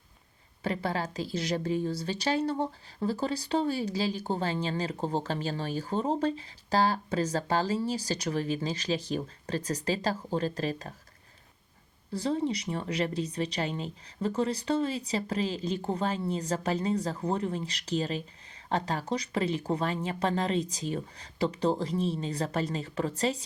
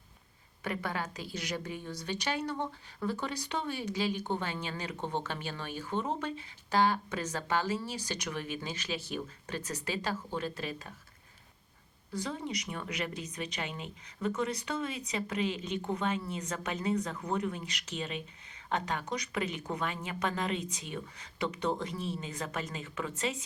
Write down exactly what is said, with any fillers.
Препарати із жабрію звичайного використовують для лікування нирково-кам'яної хвороби та при запаленні сечовивідних шляхів, при циститах, уретритах. Зовнішньо жабрій звичайний використовується при лікуванні запальних захворювань шкіри, а також при лікуванні панарицію, тобто гнійних запальних процесів